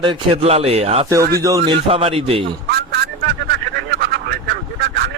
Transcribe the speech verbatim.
ক্ষেত লালে আছে অভিযোগ নীলফামারীতে।